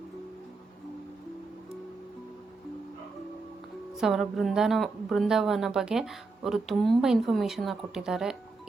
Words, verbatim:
So ಅವರ ಬೃಂದಾವನ ಬೃಂದಾವನ ಬಗ್ಗೆ ಅವರು ತುಂಬ ಇನ್ಫಾರ್ಮೇಷನ್ನ ಕೊಟ್ಟಿದ್ದಾರೆ.